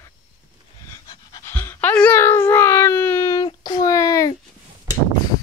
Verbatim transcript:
I gotta run quick.